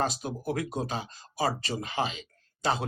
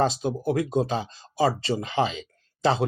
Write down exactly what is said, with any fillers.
বাস্তব অভিজ্ঞতা অর্জন হয়। তাহলে